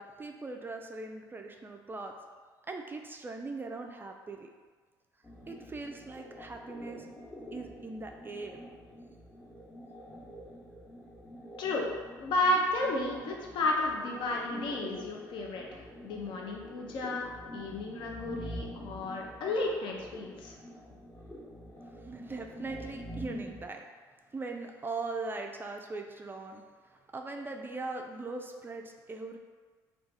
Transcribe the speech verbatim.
people dressed in traditional clothes, and kids running around happily. It feels like happiness is in the air. True, but tell me which part of Diwali day is your favorite? The morning puja, evening rangoli, or a late night sweets? Definitely evening time, when all lights are switched on, or when the diya glow spreads everywhere.